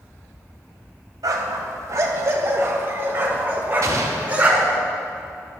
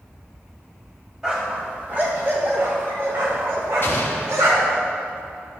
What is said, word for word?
(no speech)